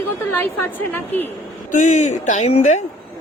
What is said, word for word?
ব্যক্তিগত লাইফ আছে নাকি? তুই টাইম দে।